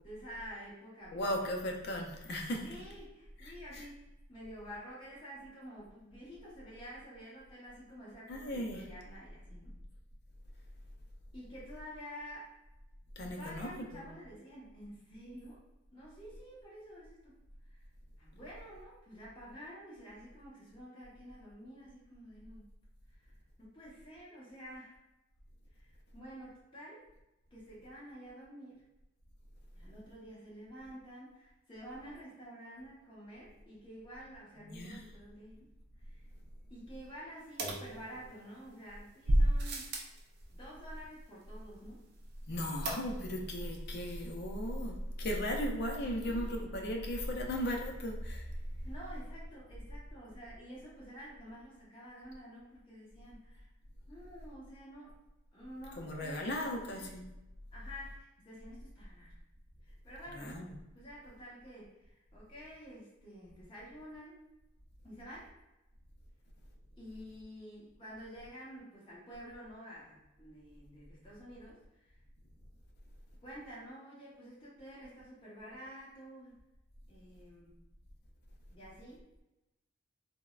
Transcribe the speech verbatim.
de esa época. Wow, qué ofertón. Sí, sí, así, medio barroca, esa así como viejito, se veía, se veía el hotel así como esa victoriana y así, ¿no? Y que todavía... Tan económico. Los le decían, ¿en serio? No, sí, sí, por eso es esto. Ah, bueno, ¿no? Pues ya pagaron y se así como que se suben cada quien a dormir, así como de no, no puede ser, o sea... Bueno, total, que se quedan allá a dormir. Al otro día se levantan, se van al restaurante a comer y que igual, o sea, yeah. y que igual así súper barato, ¿no? O sea, sí son dos dólares por todos, ¿no? No, pero que, que, oh, qué raro igual, yo me preocuparía que fuera tan barato. No, exacto, exacto, o sea, y eso pues era lo que más los sacaba de onda, ¿no? Porque decían, no, o sea, no, no. Como regalado casi. Ajá, decían, esto está raro. Pero bueno, raro. O sea, total que, ok, este, desayunan y se van. Y cuando llegan pues al pueblo, ¿no? A, de, de Estados Unidos, cuentan, ¿no? Oye, pues este hotel está súper barato, eh, y así.